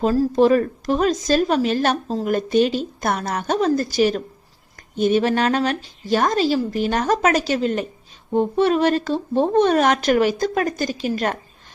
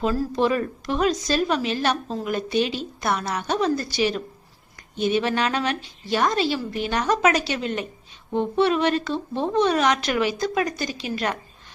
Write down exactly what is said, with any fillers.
பொன் பொருள் புகழ் செல்வம் எல்லாம் உங்களை தேடி தானாக வந்து சேரும். இறைவனானவன் யாரையும் வீணாக படைக்கவில்லை. ஒவ்வொருவருக்கும் ஒவ்வொரு ஆற்றல் வைத்து படைத்திருக்கின்றார்.